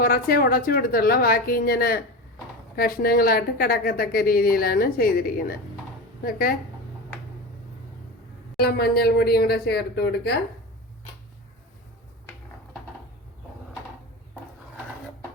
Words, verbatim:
കുറച്ചേ ഉടച്ചു കൊടുത്തുള്ള, ബാക്കി ഇങ്ങനെ കഷ്ണങ്ങളായിട്ട് കിടക്കത്തക്ക രീതിയിലാണ് ചെയ്തിരിക്കുന്നത്. ഓക്കെ, മഞ്ഞൾപ്പൊടിയും കൂടെ ചേർത്ത് കൊടുക്കുക.